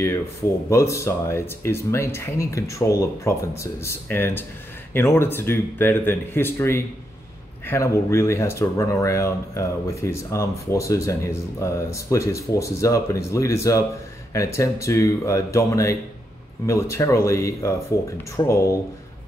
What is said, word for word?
for both sides is maintaining control of provinces. And in order to do better than history, Hannibal really has to run around uh, with his armed forces and his uh, split his forces up and his leaders up and attempt to uh, dominate militarily uh, for control